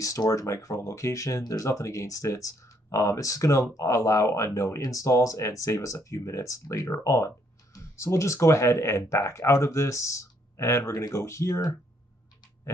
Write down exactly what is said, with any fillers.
stored in my current location. There's nothing against it. Um, it's just going to allow unknown installs and save us a few minutes later on. So we'll just go ahead and back out of this, and we're going to go here